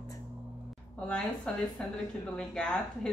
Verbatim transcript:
Olá, eu sou a Alessandra aqui do Legato.